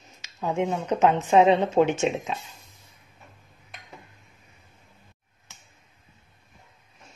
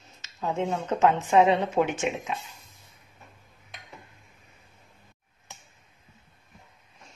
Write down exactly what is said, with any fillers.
ആദ്യം നമുക്ക് പഞ്ചസാര ഒന്ന് പൊടിച്ചെടുക്കാം.